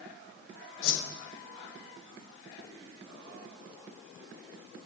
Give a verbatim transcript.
(no speech)